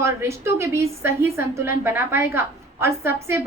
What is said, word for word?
और रिश्तों के बीच सही संतुलन बना पाएगा और सबसे